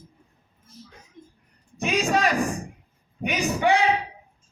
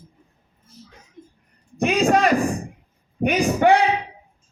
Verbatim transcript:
Jesus, He spread